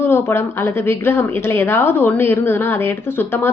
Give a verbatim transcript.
உருவப்படம் அல்லது விக்கிரகம் இதில் ஏதாவது ஒன்று இருந்ததுன்னா அதை எடுத்து சுத்தமாக